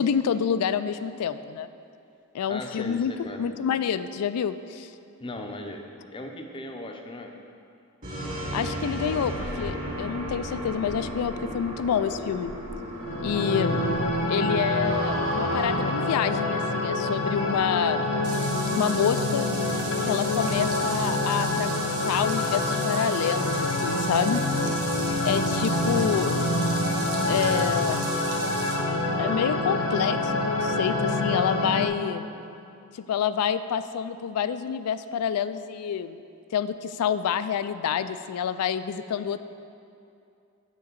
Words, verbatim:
em todo lugar ao mesmo tempo, né? É um ah, filme sei, muito, sei, muito maneiro, tu já viu? Não, mas é, é um que ganhou o Oscar, não é? Acho que ele ganhou, porque eu não tenho certeza, mas acho que ganhou porque foi muito bom esse filme. E ele é uma parada de viagem, assim, é sobre uma, uma moça que ela começa a atravessar universos paralelos, assim, sabe? É tipo... É, é meio complexo o conceito, assim, ela vai... Tipo, ela vai passando por vários universos paralelos e tendo que salvar a realidade, assim, ela vai visitando outro